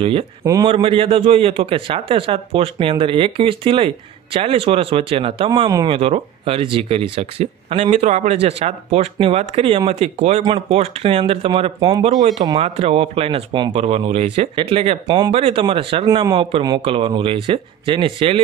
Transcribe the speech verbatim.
જોઈએ। ઉંમર મર્યાદા જોઈએ તો કે સાતે સાત પોસ્ટની અંદર એકવીસથી લઈ ચાલીસ વર્ષ વચ્ચેના તમામ ઉમેદવારો અરજી કરી શકશે। અને મિત્રો આપણે જે સાત પોસ્ટની વાત કરીએ એમાંથી કોઈ પણ પોસ્ટની અંદર તમારે ફોર્મ ભરવું હોય તો માત્ર ઓફલાઈન જ ફોર્મ ભરવાનું રહેશે, એટલે કે ફોર્મ ભરી તમારે સરનામા ઉપર મોકલવાનું રહેશે, જેની સેલી